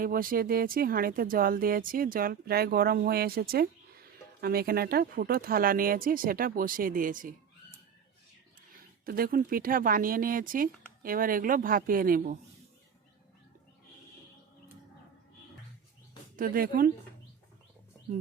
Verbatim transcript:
বসিয়ে দিয়েছি, হাঁড়িতে জল দিয়েছি, জল প্রায় গরম হয়ে এসেছে। আমি এখানে একটা ফুটো থালা নিয়েছি, সেটা বসিয়ে দিয়েছি। তো দেখুন পিঠা বানিয়ে নিয়েছি, এবার এগুলো ভাপিয়ে নেব। তো দেখুন